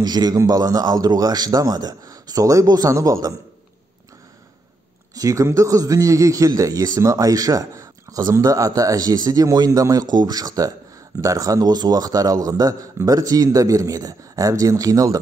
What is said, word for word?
Жүрегім баланы алдыруға шыдамады. Солай босанып алдым. Сүйкімді қыз дүниеге келді. Есімі Айша. Қызымды ата әжесі де мойындамай қуып шықты. Дархан осы уақыт аралығында бір тиын да бермеді. Әбден қиналдым.